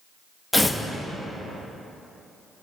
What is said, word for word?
(no speech)